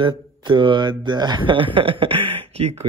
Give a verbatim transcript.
É toda. Que coisa.